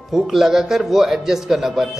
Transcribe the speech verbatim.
Hook लगाकर वो adjust करना पड़ता है।